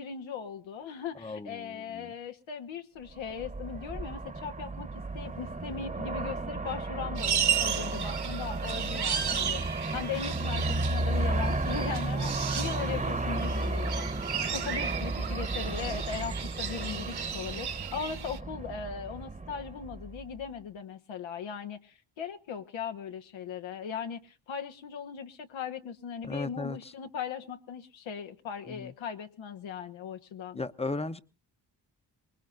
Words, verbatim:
birinci oldu. Au. Ee, işte bir sürü şey diyorum ya, mesela çap yapmak isteyip istemeyip gibi gösterip başvuran da oldu. Aslında öyle yani. Ben de eğitim merkezine de yalan yani. Bir öyle yapıyorsunuz. Geçebilir. Evet, Erasmus'ta birincilik olabilir. Ama mesela okul e, ona staj bulmadı diye gidemedi de mesela. Yani gerek yok ya böyle şeylere. Yani paylaşımcı olunca bir şey kaybetmiyorsun. Hani bir Evet, mum evet. ışığını paylaşmaktan hiçbir şey fark, Hı e, hı. kaybetmez yani o açıdan. Ya öğrenci